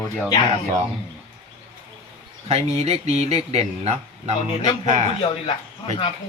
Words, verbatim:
ตัวเดียวหน้าสองใครมีเลขดีเลขเด่นเนาะนำเลขห้าไป